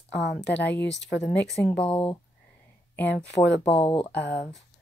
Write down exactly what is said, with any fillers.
um, that I used for the mixing bowl and for the bowl of